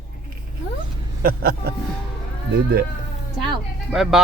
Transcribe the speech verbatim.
Dede. Ciao. Bye bye.